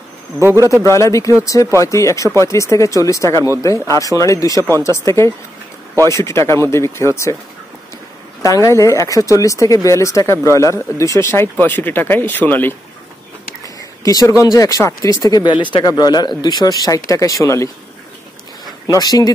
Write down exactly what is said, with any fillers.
বগুড়াতে ব্রয়লার বিক্রি হচ্ছে একশো পঁয়ত্রিশ থেকে চল্লিশ টাকার মধ্যে, আর সোনালী দুইশো পঞ্চাশ থেকে পঁয়ষট্টি টাকার মধ্যে বিক্রি হচ্ছে। টাঙ্গাইলে একশো চল্লিশ থেকে বিয়াল্লিশ টাকা ব্রয়লার, দুইশো ষাট পঁয়ষট্টি টাকায় সোনালী। কিশোরগঞ্জে একশো আটত্রিশ থেকে বিয়াল্লিশ টাকা ব্রয়লার, দুইশো ষাট টাকায় সোনালী। নরসিংদী